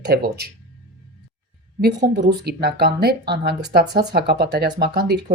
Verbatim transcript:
թե ոչ։ Մի խումբ ռուս գիտնականներ անհանգստացած հակապատերազմական դիրքորոշումների